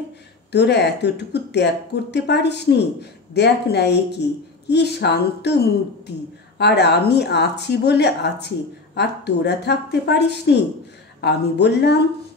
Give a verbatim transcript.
তোরা এতটুকু ত্যাগ করতে পারিসনি? দেখ না একে, কি শান্ত মূর্তি, আর আমি আছি বলে আছে, আর তোরা থাকতে পারিসনি? আমি বললাম,